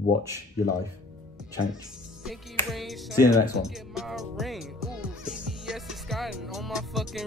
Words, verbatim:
watch your life change. See you in the next one.